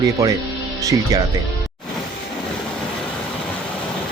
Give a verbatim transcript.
ছড়িয়ে পড়ে শিলকিয়ারাতে।